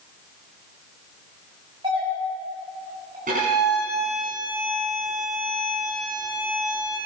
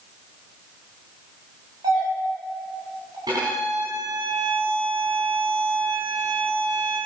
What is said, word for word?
(no speech)